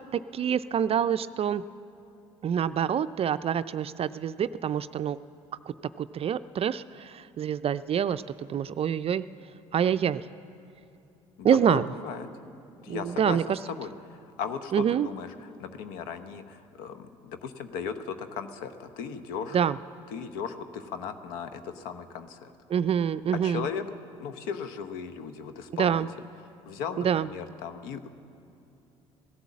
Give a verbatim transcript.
такие скандалы, что наоборот, ты отворачиваешься от звезды, потому что, ну, какой-то такой трэш звезда сделала, что ты думаешь, ой-ой-ой, ай-яй-яй. Не знаю. Бывает. Я согласен да, мне кажется, с тобой. А вот что угу. ты думаешь, например, они, э, допустим, дает кто-то концерт, а ты идешь, да. ты идешь, вот ты фанат на этот самый концерт. Угу, а угу. человек, ну все же живые люди, вот исполнитель, да. взял, например, да. там и